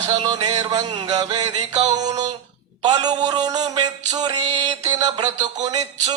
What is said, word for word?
భాషలు నిర్వంగ వేదికౌను పలువురును మెచ్చు రీతిన బ్రతుకునిచ్చు